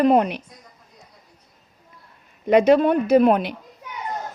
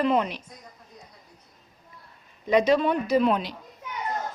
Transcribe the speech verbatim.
monnaie. La demande de monnaie.